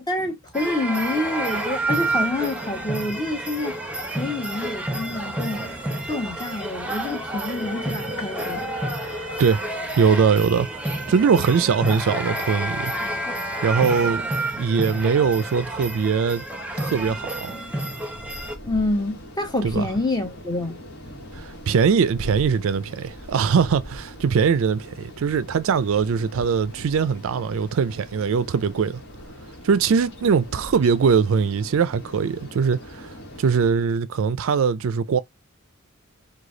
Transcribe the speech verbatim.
但是投影仪我觉得，而且好像有好多，我记得现在投影仪有那种这种价位，我这个屏幕能几百块的。对，有的有的，就那种很小很小的投影仪，然后也没有说特别特别好。嗯，但好便宜，我觉得。便宜便宜是真的便宜啊，就便宜是真的便宜，就是它价格就是它的区间很大嘛，有特别便宜的，也有特别贵的。就是其实那种特别贵的投影仪其实还可以，就是就是可能它的就是光